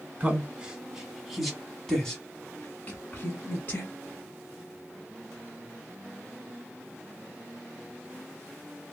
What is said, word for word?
Tom, he's dead. Completely dead.